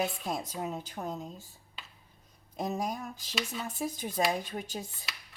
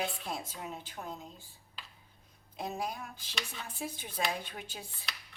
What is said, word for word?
breast cancer in her twenties. And now she's my sister's age, which is